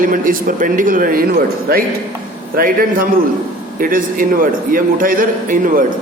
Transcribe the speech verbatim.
element is perpendicular and inward, right? Right hand thumb rule, it is inward. ये अंगूठा इधर inward.